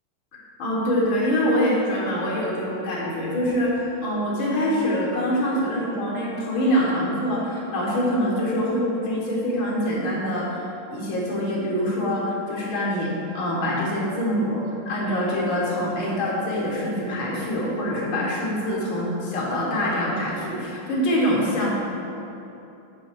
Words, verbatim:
哦，对对，因为我也是转码，我也有这种感觉。就是，嗯，我最开始刚上学的时候，那头一两堂课，老师可能就是会布置一些非常简单的一些作业，比如说就是让你，嗯，把这些字母按照这个从 A 到 Z 的顺序排序，或者是把数字从小到大这样排序，就这种像